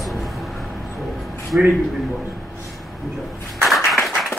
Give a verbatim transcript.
So, very good, very good. Good job.